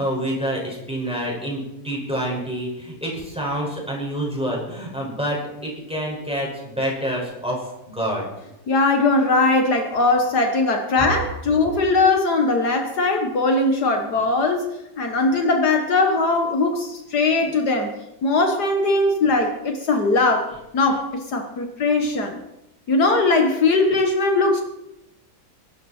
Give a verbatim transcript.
uh, with a spinner in T twenty. It sounds unusual, uh, but it can catch batters off guard. Yeah, you're right. Like, or setting a trap, two fielders on the left side, bowling short balls, and until the batter ho- hooks straight to them. Most fan things like it's a luck. No, it's a preparation. You know, like field placement looks